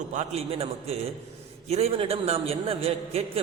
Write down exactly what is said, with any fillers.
பாட்டிலையுமே நமக்கு இறைவனிடம் நாம் என்ன கேட்க